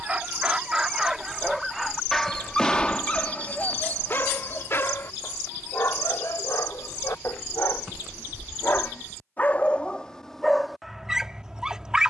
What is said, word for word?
(no speech)